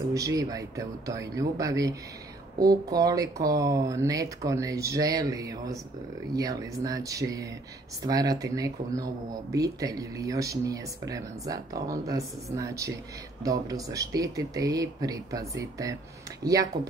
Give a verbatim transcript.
Uživajte u toj ljubavi. Ukoliko netko ne želi jeli, znači, stvarati neku novu obitelj ili još nije spreman za to, onda se znači dobro zaštitite i pripazite. Jako